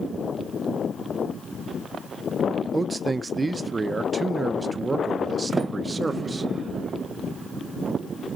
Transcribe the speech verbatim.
Oates thinks these three are too nervous to work over the slippery surface.